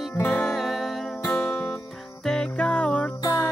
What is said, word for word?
(no speech)